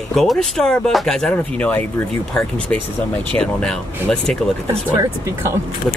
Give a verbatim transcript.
Go to Starbucks. Guys, I don't know if you know I review parking spaces on my channel now. And let's take a look at this That's one. That's where it's become. Look